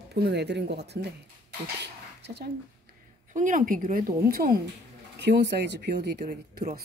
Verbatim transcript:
보는 애들인 것 같은데 이렇게 짜잔! 손이랑 비교로 해도 엄청 귀여운 사이즈 비어디들이 들어왔어요.